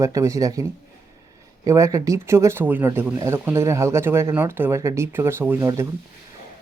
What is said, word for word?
একটা বেশি রাখিনি। এবার একটা ডিপ চোখের সবুজ নট দেখুন, এতক্ষণ দেখলেন হালকা চোখের একটা নট, তো এবার একটা ডিপ চোখের সবুজ নট দেখুন।